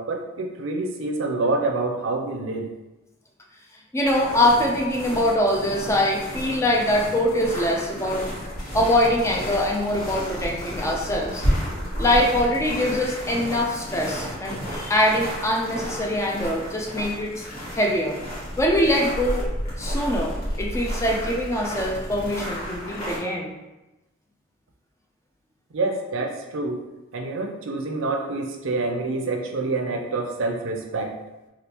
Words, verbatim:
but it really says a lot about how we live. You know, after thinking about all this, I feel like that quote is less about avoiding anger and more about protecting ourselves. Life already gives us enough stress, and adding unnecessary anger just makes it heavier. When we let go sooner, it feels like giving ourselves permission to breathe again. Yes, that's true. And you know, choosing not to stay angry is actually an act of self respect.